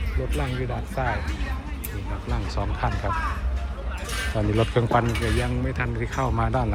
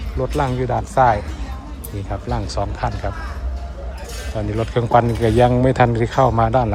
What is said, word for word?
รถล่างอยู่ด้านซ้ายนี่ครับล่างสองคันครับตอนนี้รถเครื่องปั่นก็ยังไม่ทันที่เข้ามาด้าน